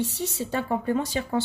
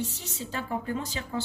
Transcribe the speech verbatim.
Ici, c'est un complément circonstanciel.